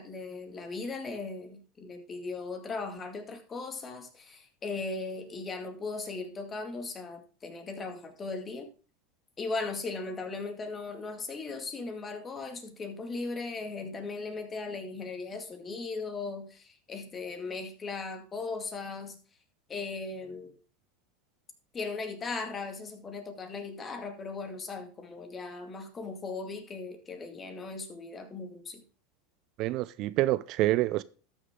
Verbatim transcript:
le- la vida le, le pidió trabajar de otras cosas eh, y ya no pudo seguir tocando, o sea, tenía que trabajar todo el día. Y bueno, sí, lamentablemente no, no ha seguido, sin embargo, en sus tiempos libres él también le mete a la ingeniería de sonido, este, mezcla cosas, eh, tiene una guitarra, a veces se pone a tocar la guitarra, pero bueno, sabes, como ya más como hobby que, que de lleno en su vida como músico. Bueno, sí, pero chévere.